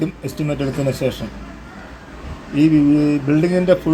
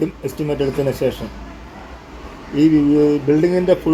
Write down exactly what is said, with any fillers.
estimate എടുത്തതിന് ശേഷം ഈ ബിൽഡിങ്ങിൻ്റെ